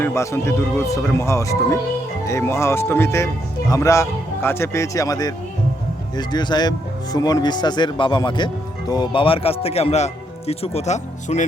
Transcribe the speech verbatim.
বাসন্তী দুর্গোৎসবের মহা অষ্টমী। এই মহা অষ্টমীতে আমরা কাছে পেয়েছি আমাদের এসডিও সাহেব সুমন বিশ্বাসের বাবা মাকে। তো বাবার কাছ থেকে আমরা কিছু কথা শুনে